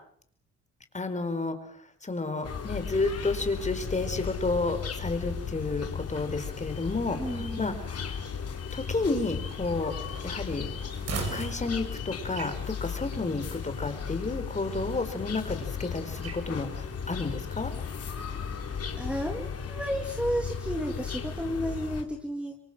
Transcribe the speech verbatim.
あの、その、ね、ずっと集中して仕事をされるっていうことですけれども、うん。まあ、時にこう、やはり会社に行くとか、どっか外に行くとかっていう行動をその中でつけたりすることもあるんですか？あんまり正直なんか仕事の内容的に